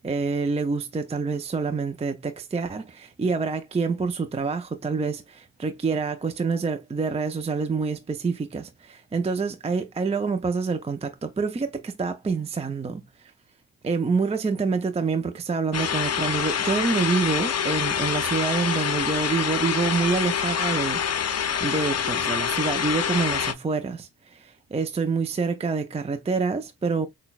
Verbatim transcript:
eh, le guste tal vez solamente textear y habrá quien por su trabajo tal vez requiera cuestiones de, de redes sociales muy específicas. Entonces ahí, ahí luego me pasas el contacto. Pero fíjate que estaba pensando, eh, muy recientemente también porque estaba hablando con otro amigo. Yo donde vivo, en, en la ciudad en donde yo vivo, vivo muy alejada de, de, pues, de la ciudad, vivo como en las afueras. Estoy muy cerca de carreteras, pero